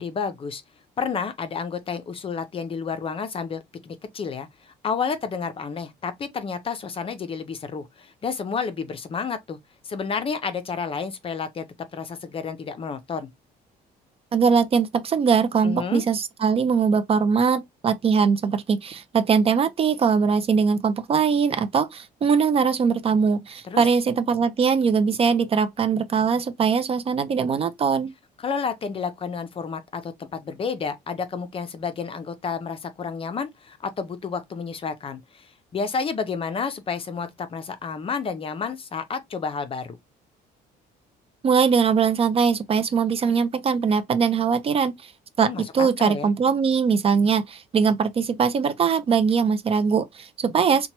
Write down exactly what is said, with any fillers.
Ide bagus. Pernah ada anggota yang usul latihan di luar ruangan sambil piknik kecil ya. Awalnya terdengar aneh, tapi ternyata suasananya jadi lebih seru. Dan semua lebih bersemangat tuh. Sebenarnya ada cara lain supaya latihan tetap terasa segar dan tidak monoton. Agar latihan tetap segar, kelompok Mhm. bisa sekali mengubah format latihan seperti latihan tematik, kolaborasi dengan kelompok lain, atau mengundang narasumber tamu. Terus, Variasi tempat latihan juga bisa ya diterapkan berkala supaya suasana tidak monoton. kalau latihan dilakukan dengan format atau tempat berbeda, ada kemungkinan sebagian anggota merasa kurang nyaman atau butuh waktu menyesuaikan. Biasanya bagaimana supaya semua tetap merasa aman dan nyaman saat coba hal baru? Mulai dengan obrolan santai supaya semua bisa menyampaikan pendapat dan khawatiran. Setelah Hmm, masuk itu akal cari ya. kompromi, misalnya dengan partisipasi bertahap bagi yang masih ragu, supaya